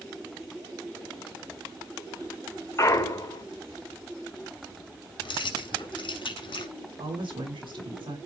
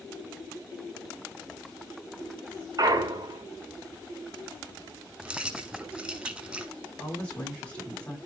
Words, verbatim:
All this range is to be